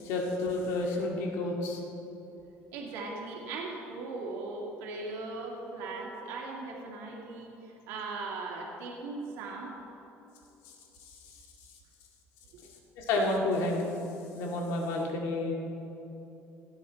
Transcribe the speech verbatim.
चतुर्थ Shruti counts. Exactly. And oh, prayer flags. I am definitely uh, taking some. Yes, I want to hang them on my balcony